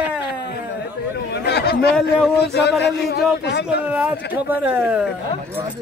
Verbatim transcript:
मैं ले वो खबर लीजो पुष्कर राज खबर है।